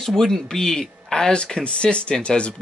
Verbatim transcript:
wouldn't be as consistent as